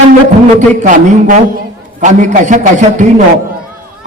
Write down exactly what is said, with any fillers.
Anda punya kami ngo, kami kasih kasih tino.